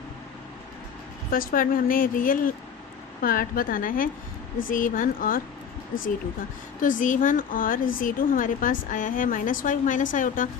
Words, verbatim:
First part में हमने real part बताना है जी वन और जी टू का। तो जी वन और जी टू हमारे पास आया है माइनस फाइव माइनस आयोटा,